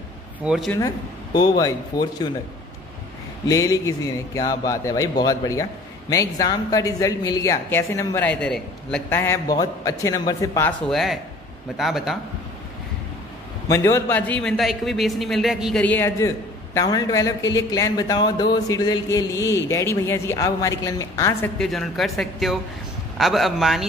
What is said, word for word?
Fortuner, ओ भाई Fortuner ले ली किसी ने, क्या बात है भाई, बहुत बढ़िया। मैं एग्ज़ाम का रिजल्ट मिल गया, कैसे नंबर आए तेरे? लगता है बहुत अच्छे नंबर से पास हुआ है, बता बता। मनजोत बाजी मैंने तो एक भी बेस नहीं मिल रहा, की करिए आज। टाउन ट्वेल्व के लिए क्लैन बताओ दो सीडल के लिए। डैडी भैया जी आप हमारे क्लैन में आ सकते हो, जॉइन कर सकते हो। अब अंबानी